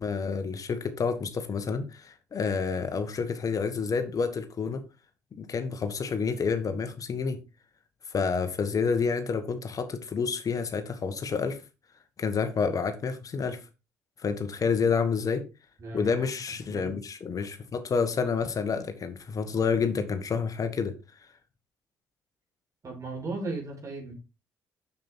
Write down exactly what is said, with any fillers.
آه، لشركة طلعت مصطفى مثلا، آه، أو شركة حديد عز زاد وقت الكورونا، كان بخمستاشر جنيه تقريبا بقى مية وخمسين جنيه. ف... فالزيادة دي يعني أنت لو كنت حاطط فلوس فيها ساعتها خمستاشر ألف، كان زمانك بقى- معاك مية وخمسين ألف. فأنت متخيل الزيادة عاملة إزاي؟ ده وده الموضوع مش كان جامد. مش مش في فترة سنة مثلا، لأ ده كان في فترة صغيرة جدا، كان شهر حاجة كده. طب موضوع زي ده طيب،